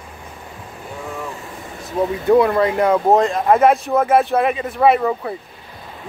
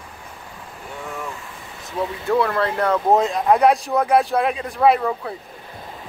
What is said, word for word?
Yo, this is what we doing right now, boy. I got you, I got you. I gotta get this right real quick.